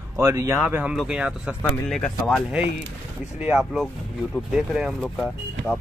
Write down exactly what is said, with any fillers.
और यहाँ पे हम लोग के यहाँ तो सस्ता मिलने का सवाल है ही, इसलिए आप लोग यूट्यूब देख रहे हैं हम लोग का, तो आप